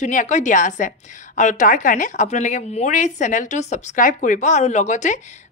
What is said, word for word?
ধুনিয়াকৈ দিয়া আছে আৰু তাৰ কাৰণে আপোনালোকে মোৰ এই চেনেলটো সাবস্ক্ৰাইব কৰিব আৰু লগতে